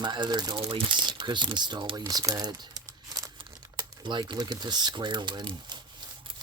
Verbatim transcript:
my other dollies, Christmas dollies, but like, look at this square one.